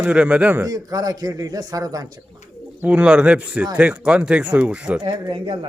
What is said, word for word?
Üreme değil mi? Bir kara kirliyle sarıdan çıkma. Bunların hepsi aynen. Tek kan tek soy kuşlar. Her rengi